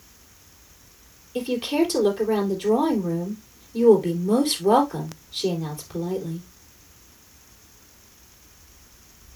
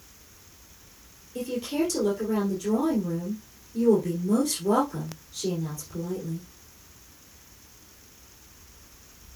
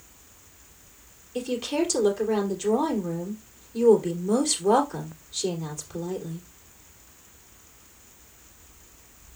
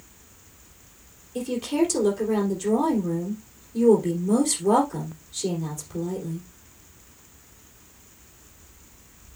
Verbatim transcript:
"If you care to look around the drawing room, you will be most welcome," she announced politely.